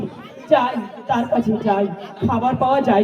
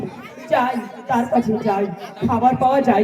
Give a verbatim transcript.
যাই, তার কাছে যাই, খাবার পাওয়া যায়